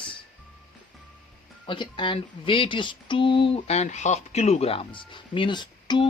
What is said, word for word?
okay, and weight is two and half kilograms, means two